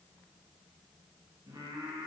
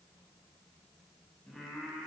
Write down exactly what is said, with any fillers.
(no speech)